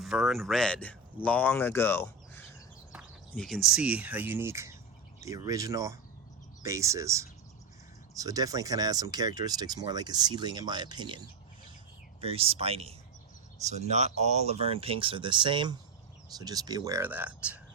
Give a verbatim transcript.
Vern Red long ago. And you can see how unique the original base is. So it definitely kind of has some characteristics more like a seedling in my opinion. Very spiny. So not all Laverne pinks are the same, so just be aware of that.